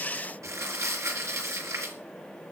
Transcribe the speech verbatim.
(no speech)